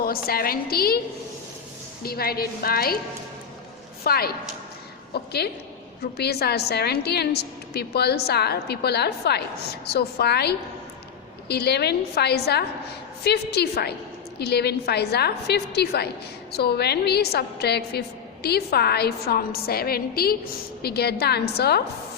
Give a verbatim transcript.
So seventy divided by five. Okay, rupees are seventy and peoples are people are five. So five, eleven fives are fifty-five. eleven fives are fifty-five. So when we subtract fifty-five from seventy, we get the answer